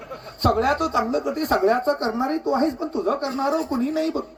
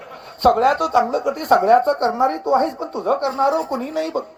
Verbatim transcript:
सगळ्याचं चांगलं करते, सगळ्याचं करणारी तू आहेस, पण तुझं करणारं कुणी नाही बघ.